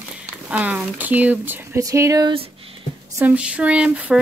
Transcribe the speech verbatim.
um, cubed potatoes, some shrimp for